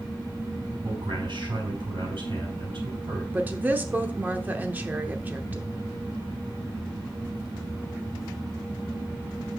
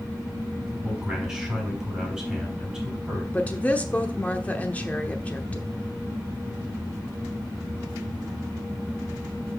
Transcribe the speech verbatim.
Old Greenwich shyly put out his hand into the herd. But to this both Martha and Cherry objected.